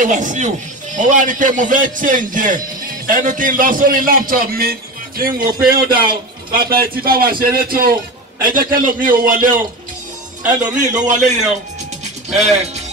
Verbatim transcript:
Wàsíù mo wá rí pé mo fẹ́ change ẹ̀ ẹnu kí n lọ sórí laptop mi kí n wò pé ó dà o bàbá ẹ ti bá wa ṣeré tó o ẹ jẹ́ kẹ́lòmíì ò wọlé o ẹlòmíì ló wọlé yẹn o ẹ.